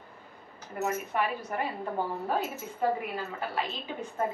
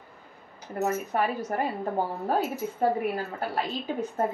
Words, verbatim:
ఇదిగోండి సారీ చూసారా ఎంత బాగుందో. ఇది పిస్తా గ్రీన్ అనమాట, లైట్ పిస్తా